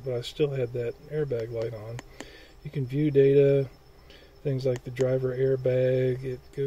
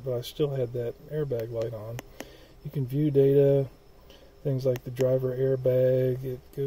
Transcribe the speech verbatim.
but I still had that airbag light on. You can view data, things like the driver airbag. It